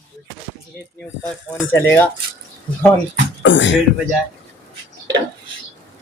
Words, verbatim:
इतनी ऊपर कौन चलेगा, कौन भीड़ बजाए।